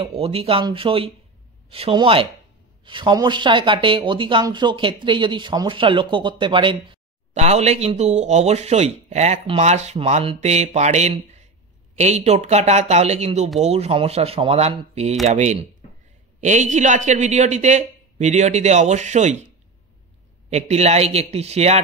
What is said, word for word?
অধিকাংশই সময় সমস্যায় কাটে, অধিকাংশ ক্ষেত্রেই যদি সমস্যা লক্ষ্য করতে পারেন তাহলে কিন্তু অবশ্যই এক মাস মানতে পারেন এই টোটকাটা, তাহলে কিন্তু বহু সমস্যার সমাধান পেয়ে যাবেন। এই ছিল আজকের ভিডিওটিতে। ভিডিওটিতে অবশ্যই একটি লাইক, একটি শেয়ার